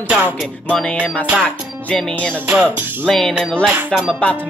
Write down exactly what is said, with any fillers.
I'm talking money in my sock, Jimmy in a glove, laying in the Lex. I'm about to